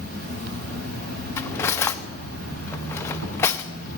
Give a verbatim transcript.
(no speech)